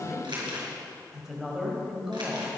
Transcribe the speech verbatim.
and another in Gaul.